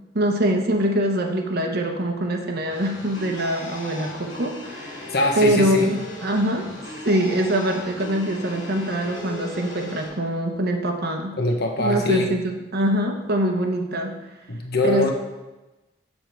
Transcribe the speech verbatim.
No sé, siempre que veo esa película lloro como con la escena de la abuela Coco, Ah, sí, sí, pero, sí. ajá, sí, esa parte cuando empiezan a cantar o cuando se encuentra con, con el papá, Con el papá, no sé si sí. tú, ajá, fue muy bonita, Yo pero es, recuerdo.